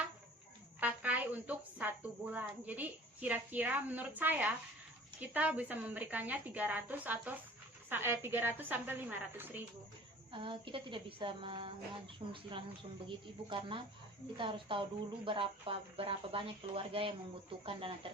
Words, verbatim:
pakai untuk satu bulan. Jadi kira-kira menurut saya kita bisa memberikannya tiga ratus atau eh, tiga ratus sampai lima ratus ribu. Uh, kita tidak bisa mengonsumsi langsung begitu Ibu, karena kita harus tahu dulu berapa berapa banyak keluarga yang membutuhkan dana tersebut.